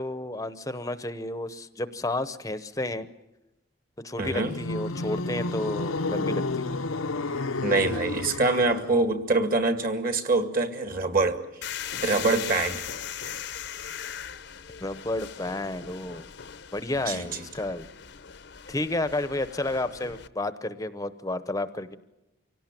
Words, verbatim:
जो आंसर होना चाहिए वो जब सांस खींचते हैं तो छोटी लगती है और छोड़ते हैं तो लंबी लगती है। नहीं भाई, इसका मैं आपको उत्तर बताना चाहूंगा। इसका उत्तर है रबड़। रबड़ बैंड। रबड़ बैंड, ओ बढ़िया जी है जी। इसका। ठीक है आकाश भाई, अच्छा लगा आपसे बात करके, बहुत वार्तालाप करके।